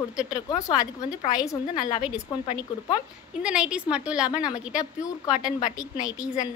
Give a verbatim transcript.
கொடுத்துட்ருக்கோம். ஸோ அதுக்கு வந்து ப்ரைஸ் வந்து நல்லாவே டிஸ்கவுண்ட் பண்ணி கொடுப்போம். இந்த நைட்டிஸ் மட்டும் இல்லாமல் நம்மக்கிட்ட பியூர் காட்டன் பட்டிக் நைட்டிஸ் அண்ட்